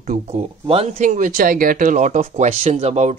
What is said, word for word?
to go. One thing which I get a lot of questions about